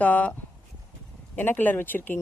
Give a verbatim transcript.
என்ன கலர் வச்சுருக்கீங்க?